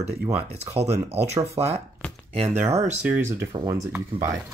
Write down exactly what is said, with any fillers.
that you want. It's called an ultra flat, and there are a series of different ones that you can buy.